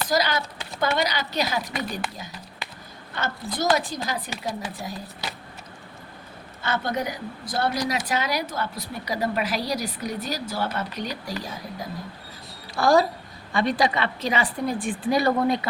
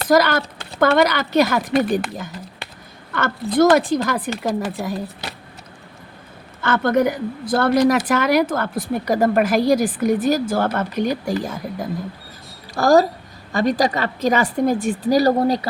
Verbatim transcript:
ईश्वर आप पावर आपके हाथ में दे दिया है, आप जो अचीव हासिल करना चाहें, आप अगर जॉब लेना चाह रहे हैं तो आप उसमें कदम बढ़ाइए, रिस्क लीजिए, जॉब आपके लिए तैयार है, डन है। और अभी तक आपके रास्ते में जितने लोगों ने